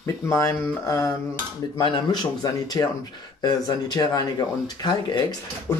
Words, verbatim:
mit, meinem, ähm, mit meiner Mischung Sanitär und äh, Sanitärreiniger und Kalkex. Und